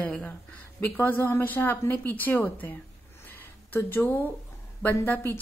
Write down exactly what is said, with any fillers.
जाएगा, बिकॉज वो हमेशा अपने पीछे होते हैं। तो जो बंदा पीछे